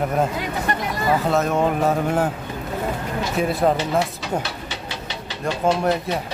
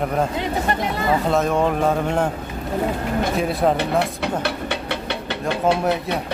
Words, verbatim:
bilan ahli ayollar bilan kelishardi nasib qil. Dehqonboy aka